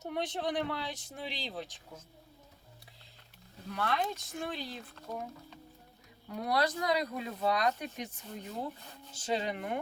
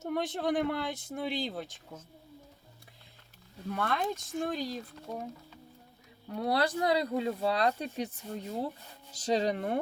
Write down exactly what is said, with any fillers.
Тому що вони мають шнурівочку. Мають шнурівку. Можна регулювати під свою ширину